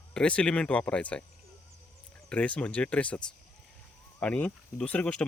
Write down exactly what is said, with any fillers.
Trace element वापरायचा आहे. Trace म्हणजे ट्रेसच. आणि दुसरी गोष्ट